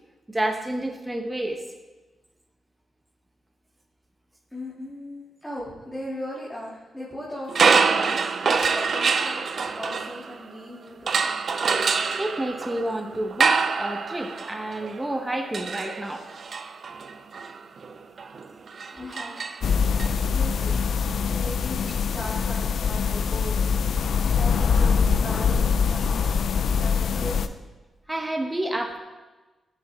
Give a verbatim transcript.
just in different ways. Mm-mm. Oh, they really are. They both offer powerful and deep empathy. It makes me want to book a trip and go hiking right now. Uh-huh. Me too. Maybe we should start writing down our goals. Anything inspiring from recent messages? I had be up